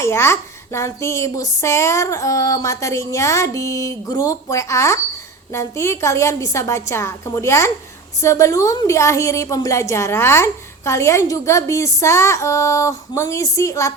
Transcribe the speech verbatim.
ya. Nanti Ibu share uh, materinya di grup W A. Nanti kalian bisa baca. Kemudian sebelum diakhiri pembelajaran, kalian juga bisa uh, mengisi latihan